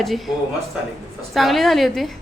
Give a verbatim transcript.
भाजी हो मस्त झाली, चांगली झाली होती.